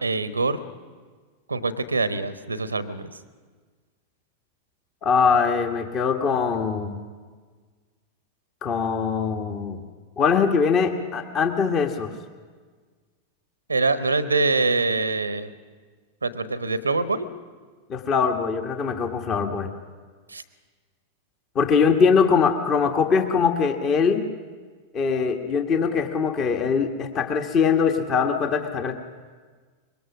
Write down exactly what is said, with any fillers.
Eh, Igor, ¿con cuál te quedarías de esos álbumes? Ay, me quedo con, con... ¿Cuál es el que viene a- antes de esos? ¿Era, no era el de... espérate, espérate, ¿el de Flower Boy? De Flower Boy, yo creo que me quedo con Flower Boy. Porque yo entiendo como Chromacopia es como que él, eh, yo entiendo que es como que él está creciendo y se está dando cuenta que está creciendo.